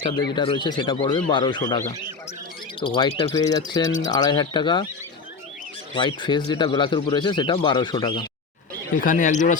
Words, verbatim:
সাথে যেটা রয়েছে সেটা পড়বে বারোশো টাকা। তো হোয়াইটটা পেয়ে যাচ্ছেন আড়াই হাজার টাকা, হোয়াইট ফেস যেটা ব্ল্যাকের উপর রয়েছে সেটা বারোশো টাকা। এখানে এক জোড়া